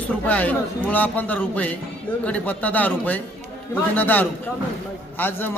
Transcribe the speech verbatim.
वीस रुपये आहे, मुळा पंधरा रुपये, कढीपत्ता दहा रुपये, पुदिना दहा रुपये. आज